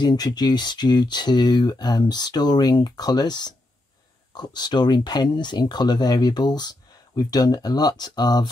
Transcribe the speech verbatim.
introduced you to um, storing colours, storing pens in colour variables. We've done a lot of